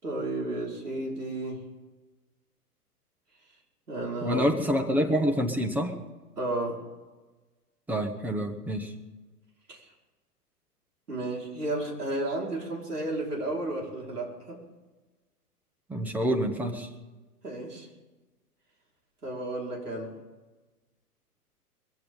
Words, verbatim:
طيب يا سيدي، انا انا قلت سبعة آلاف وواحد وخمسين صح؟ اه طيب حلو أوي، ماشي. ماشي. هي الخ... هي عندي الخمسة هي اللي في الأول ولا لأ؟ مش هقول، ما ينفعش. ماشي. طب أقول لك أنا.